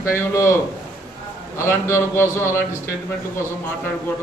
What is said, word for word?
టైంలో అలాంటి వాళ్ళ కోసం అలాంటి స్టేట్మెంట్ల కోసం మాట్లాడుకోవడం